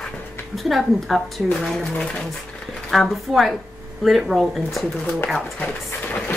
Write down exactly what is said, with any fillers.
I'm just going to open up two random little things um, before I let it roll into the little outtakes.